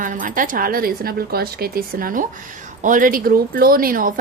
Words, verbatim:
అనమాట. చాలా reasonable cost కి అయితే ఇస్తున్నాను. ఆల్రెడీ గ్రూప్ లో నేను ఆఫర్